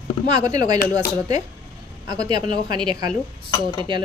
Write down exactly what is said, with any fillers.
মই আগতে লগাই ললো আসলতে আগতে আপোনালোকক খানি দেখালো সো তেতিয়া